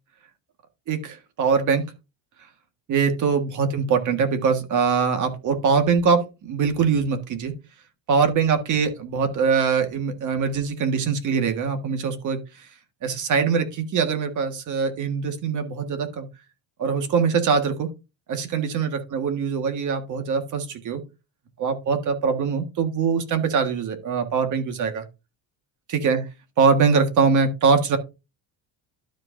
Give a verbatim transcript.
एक power bank, ये तो बहुत इम्पोर्टेंट है बिकॉज़ अ, आप और पावर बैंक को आप बिल्कुल यूज़ मत कीजिए। पावर बैंक आपके बहुत अ, इम इमरजेंसी कंडीशंस के लिए रहेगा। आप हमेशा उसको एक ऐसे साइड में रखिए कि अगर मेरे पास इंडस्ट्री में बहुत ज़्यादा कम, और उसको हमेशा चार्ज रखो। ऐसी कंडीशन में रखना वो न्यूज़ होगा कि आप बहुत ज़्यादा फँस चुके हो, और आप बहुत ज़्यादा प्रॉब्लम हो, तो वो उस टाइम पे चार्ज यूज़ है अ, पावर बैंक यूज़ आएगा। ठीक है? पावर बैंक रखता हूँ मैं, टॉर्च रख